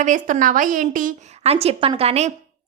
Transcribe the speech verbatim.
వేస్తున్నావా ఏంటి అని చెప్పాను. కానీ